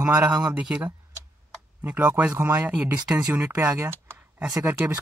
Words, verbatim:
घुमा रहा हूँ, अब देखिएगा मैंने क्लॉकवाइज घुमाया, ये डिस्टेंस यूनिट पे आ गया। ऐसे करके अब